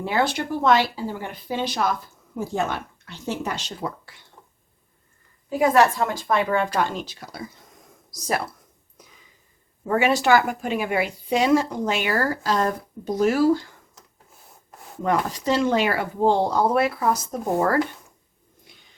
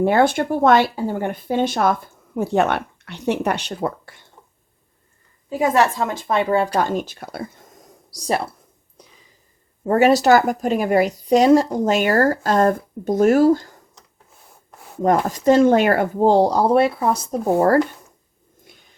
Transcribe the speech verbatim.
Narrow strip of white, and then we're going to finish off with yellow. I think that should work, because that's how much fiber I've got in each color. So we're going to start by putting a very thin layer of blue, well, a thin layer of wool all the way across the board.